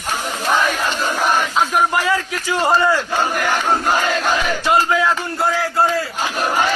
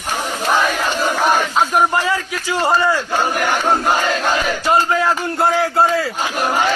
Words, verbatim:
আকবর ভাইয়ের কিছু হলে জ্বলবে আগুন ঘরে ঘরে।